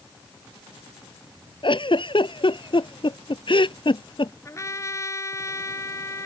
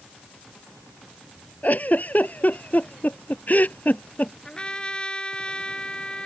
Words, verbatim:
(no speech)